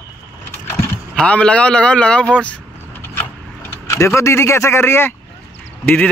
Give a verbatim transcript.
हाँ लगाओ लगाओ लगाओ फोर्स। देखो दीदी कैसे कर रही है। दीदी